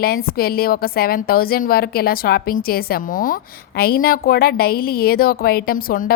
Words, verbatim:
రిలయన్స్కి వెళ్ళి ఒక seven thousand వరకు ఇలా షాపింగ్ చేసాము. అయినా కూడా డైలీ ఏదో ఒక ఐటమ్స్ ఉండ